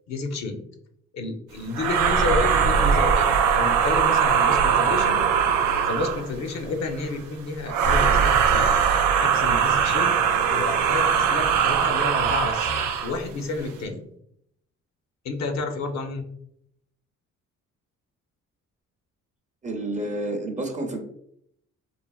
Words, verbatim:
دي سكشن ال دي ميزه واحد ودي ميزه واحد. هنتكلم مثلا عن الباس كونفجريشن، فالباس كونفجريشن عيبها ان هي بيكون ليها عكس الدي سكشن، واحد بيسلم التاني. انت هتعرف ايه برضه عنهم؟ الباس كونفج